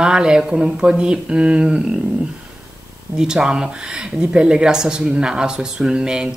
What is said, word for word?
con un po' di mm, diciamo di pelle grassa sul naso e sul mento.